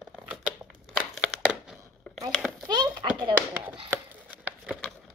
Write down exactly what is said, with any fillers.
I think I could open it.